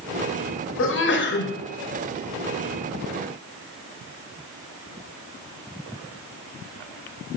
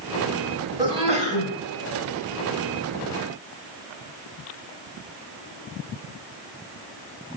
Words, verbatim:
(no speech)